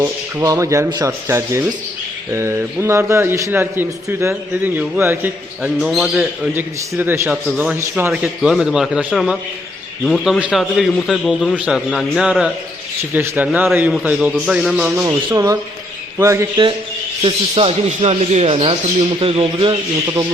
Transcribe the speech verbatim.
kıvama gelmiş artık erkeğimiz. Ee, bunlarda yeşil erkeğimiz tüyde. Dediğim gibi bu erkek yani normalde önceki dişisiyle de eşe attığım zaman hiçbir hareket görmedim arkadaşlar ama yumurtlamışlardı ve yumurtayı doldurmuşlardı. Yani ne ara çiftleştiler, ne ara yumurtayı doldurdular inanın anlamamıştım ama bu erkek de sessiz sakin işini hallediyor yani. Her türlü yumurtayı dolduruyor. Yumurta dolduruyor.